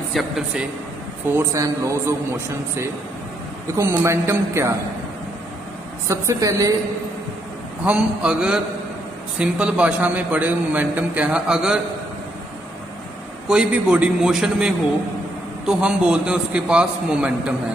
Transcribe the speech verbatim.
Chapter से, force and laws of motion से। देखो मोमेंटम क्या है। सबसे पहले हम अगर सिंपल भाषा में पढ़े मोमेंटम क्या है, अगर कोई भी बॉडी मोशन में हो तो हम बोलते हैं उसके पास मोमेंटम है।